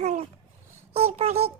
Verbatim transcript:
হলো। এরপরে